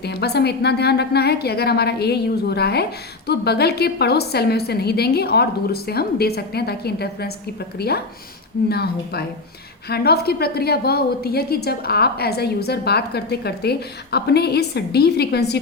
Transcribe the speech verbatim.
हैं। बस हमें इतना ध्यान रखना है कि अगर हमारा ए यूज़ हो रहा है तो बगल के पड़ोस सेल में उसे नहीं देंगे और दूर उससे हम दे सकते हैं ताकि इंटरफ्रेंस की प्रक्रिया ना हो पाए। हैंड ऑफ की प्रक्रिया वह होती है कि जब आप एज अ यूज़र बात करते करते अपने इस डी फ्रीक्वेंसी